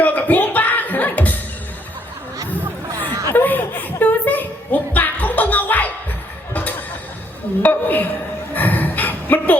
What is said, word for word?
กับพี่ปากดูสิหุบปากของมึงเอาไว้มันปวด